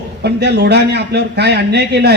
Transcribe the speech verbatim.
पण त्या लोढाने आपल्यावर काय अन्याय केलाय